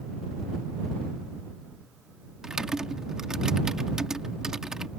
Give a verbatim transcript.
(no speech)